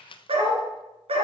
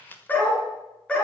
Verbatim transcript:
(no speech)